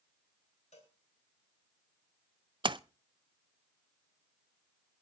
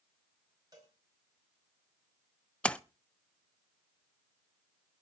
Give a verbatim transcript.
(no speech)